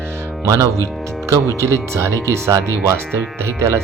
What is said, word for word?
मन इतकं विचलित झाले की साधी वास्तविकताही त्याला